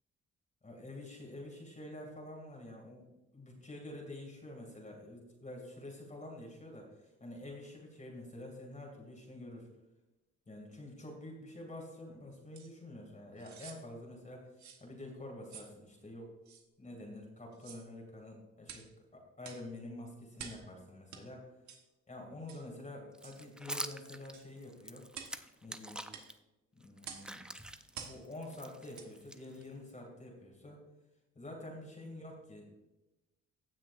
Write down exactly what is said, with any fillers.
Ya Ev işi, ev işi şeyler falan var ya. O bütçeye göre değişiyor mesela. Ve süresi falan değişiyor da. Yani ev işi bir şey mesela senin her türlü işini görür. Yani çünkü çok büyük bir şey bastır, basmayı düşünmüyorsun yani. Ya en fazla mesela ha bir dekor basarsın işte yok ne denir Kaptan Amerika'nın ya şey, Iron Man'in maskesini yaparsın mesela. Ya onu da mesela hadi diğer mesela şeyi yapıyor. Ne diyeyim? Hmm, bu on saatte yapıyorsa diğeri yirmi saatte yapıyorsa zaten bir şeyin yok ki.